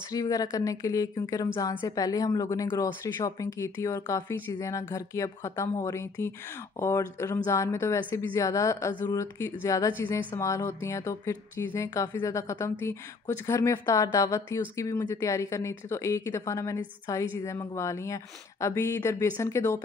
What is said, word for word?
Grocery वगैरह करने के लिए, क्योंकि रमज़ान से पहले हम लोगों ने ग्रॉसरी शॉपिंग की थी और काफ़ी चीज़ें ना घर की अब ख़त्म हो रही थी। और रमज़ान में तो वैसे भी ज़्यादा ज़रूरत की ज़्यादा चीज़ें इस्तेमाल होती हैं, तो फिर चीज़ें काफ़ी ज़्यादा ख़त्म थी। कुछ घर में इफ्तार दावत थी, उसकी भी मुझे तैयारी करनी थी, तो एक ही दफ़ा ना मैंने सारी चीज़ें मंगवा ली हैं। अभी इधर बेसन के दो